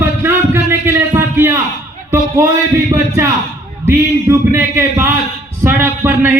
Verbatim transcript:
बदनाम करने के लिए ऐसा किया, तो कोई भी बच्चा दिन डूबने के बाद सड़क पर नहीं